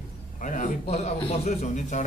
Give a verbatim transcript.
होइन हामी पशु हुने चढ